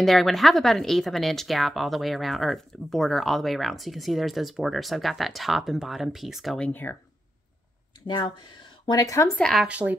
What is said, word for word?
And there I'm going to have about an eighth of an inch gap all the way around, or border all the way around. So you can see there's those borders. So I've got that top and bottom piece going here. Now, when it comes to actually